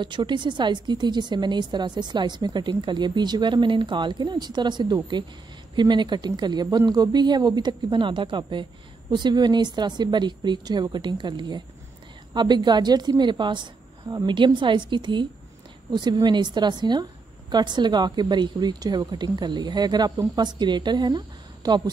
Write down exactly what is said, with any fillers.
छोटी सी साइज़ की थी जिसे मैंने इस तरह से स्लाइस में कटिंग कर लिया। बीज वगैरह मैंने निकाल के ना अच्छी तरह से धो के फिर मैंने कटिंग कर लिया। बंद गोभी है वो भी तकरीबन आधा कप है, उसे भी मैंने इस तरह से बारीक बारीक जो है वो कटिंग कर लिया है। अब एक गाजर थी मेरे पास, मीडियम साइज़ की थी, उसे भी मैंने इस तरह से ना कट्स लगा के बारीक बारीक जो है वो कटिंग कर लिया है। अगर आप लोगों के पास ग्रेटर है ना तो आप